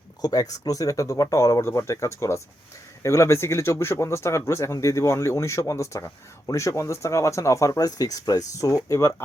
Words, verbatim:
খুব এক্সক্লুসিভ একটা dupatta, all over দোপাট্টায় কাজ করা আছে। এগুলো বেসিক্যালি চব্বিশশো পঞ্চাশ টাকার ড্রেস, এখন দিয়ে দিব অনলি উনিশশো পঞ্চাশ টাকা। উনিশশো পঞ্চাশ টাকা পাচ্ছেন offer price, fixed price. So এবার